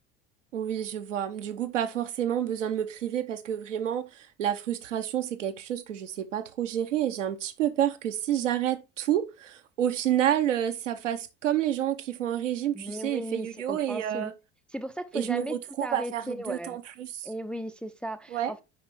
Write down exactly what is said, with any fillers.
Oui, je vois. Du coup, pas forcément besoin de me priver parce que vraiment, la frustration, c'est quelque chose que je sais pas trop gérer et j'ai un petit peu peur que si j'arrête tout, au final, heu, ça fasse comme les gens qui font un régime, tu Mais sais, effet oui, c'est yo-yo et heu compréhensible. C'est pour ça qu'il faut et je me jamais tout retrouve à faire arrêter, deux ouais. temps plus. Et oui, c'est ça. En f Ouais?